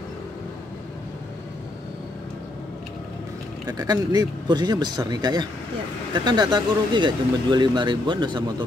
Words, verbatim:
Kakak kan ini porsinya besar nih kak ya? Iya. Kakak nggak takut rugi gak cuma jual lima ribuan dosa motor